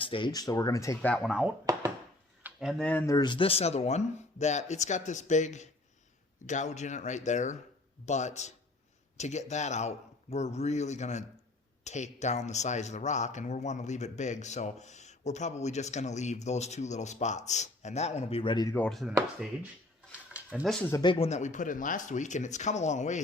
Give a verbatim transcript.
stage, so we're going to take that one out. And then there's this other one that it's got this big gouge in it right there, but to get that out, we're really going to take down the size of the rock, and we want to leave it big, so we're probably just going to leave those two little spots, and that one will be ready to go to the next stage. And this is the big one that we put in last week, and it's come a long way.